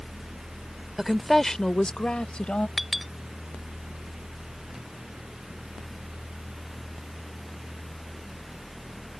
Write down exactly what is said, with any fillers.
A confessional was grafted on.